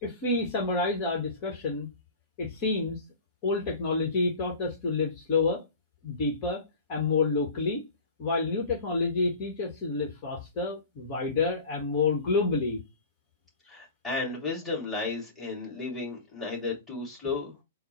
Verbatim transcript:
If we summarize our discussion, it seems old technology taught us to live slower, deeper, and more locally, while new technology teaches us to live faster, wider, and more globally. And wisdom lies in living neither too slow